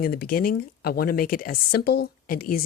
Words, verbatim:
In the beginning, I want to make it as simple and easy